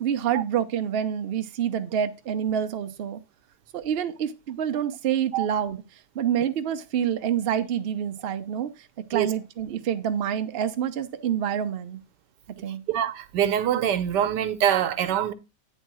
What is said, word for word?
we heartbroken when we see the dead animals also. So even if people don't say it loud, but many people feel anxiety deep inside, no, the Yes. climate change affect the mind as much as the environment, I think. Yeah, whenever the environment uh, around